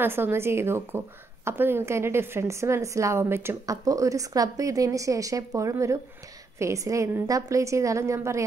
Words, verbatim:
മാസം ഒന്ന് ചെയ്ത് നോക്കൂ. അപ്പോൾ നിങ്ങൾക്ക് അതിൻ്റെ ഡിഫറൻസ് മനസ്സിലാവാൻ പറ്റും. അപ്പോൾ ഒരു സ്ക്രബ് ചെയ്തതിന് ശേഷം എപ്പോഴും ഒരു ഫേസിൽ എന്ത് അപ്ലൈ ചെയ്താലും ഞാൻ പറയാം